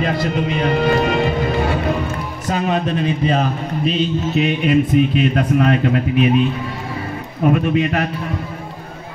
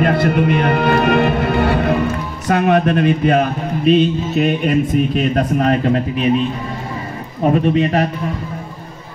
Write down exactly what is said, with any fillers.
Yakshatumiya Sangwadana Vidya D K M C K Dasanayaka Matiniyani Obatumiyatat